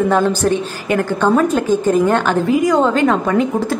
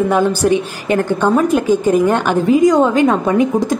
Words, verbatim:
இருந்தாலும் சரி எனக்கு கமெண்ட்ல கேட்குறீங்க, அது வீடியோவாகவே நான் பண்ணி கொடுத்துட்டு